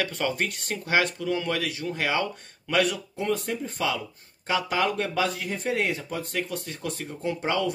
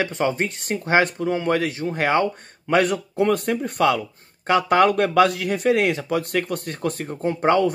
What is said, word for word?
É, pessoal, vinte e cinco reais por uma moeda de um real, mas como eu sempre falo, catálogo é base de referência. Pode ser que você consiga comprar ou